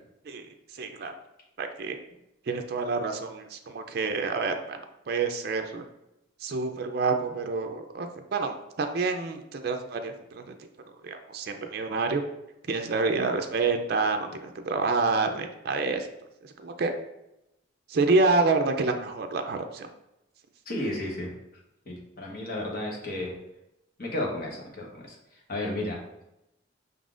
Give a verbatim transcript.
Sí, sí, claro. Aquí tienes toda la razón. Es como que, a ver, bueno, puede ser súper guapo, pero ok, bueno, también tendrás varias detrás de ti, pero digamos, siempre millonario, tienes la vida resuelta, no tienes que trabajar, ni nada de eso. Entonces, es como que sería la verdad que la mejor, la mejor opción. Sí, sí, sí. Y para mí la verdad es que me quedo con eso, me quedo con eso. A ver, mira.